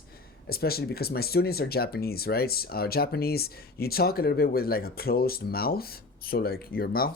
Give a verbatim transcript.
especially because my students are Japanese, right? Uh, Japanese, you talk a little bit with like a closed mouth. So like your mouth